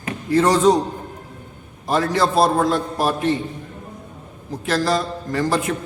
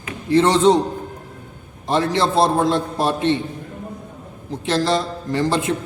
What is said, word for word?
ఈరోజు all India forward party ముఖ్యంగా membership